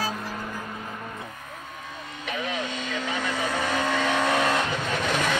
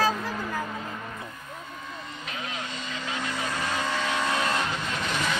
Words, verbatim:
(no speech)